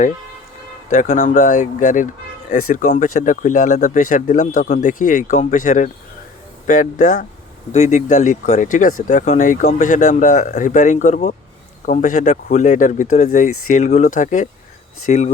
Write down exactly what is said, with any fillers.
তো এখন আমরা এই গাড়ির এসির কম্প্রেসারটা খুলে আলাদা প্রেশার দিলাম, তখন দেখি এই কম্প্রেসারের প্যাডটা দুই দিক দা লিক করে। ঠিক আছে, তো এখন এই কম্প্রেসারটা আমরা রিপেয়ারিং করব। কম্প্রেসারটা খুলে এটার ভিতরে যেই সিলগুলো থাকে সিলগুলো